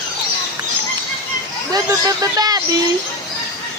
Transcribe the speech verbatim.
Baby.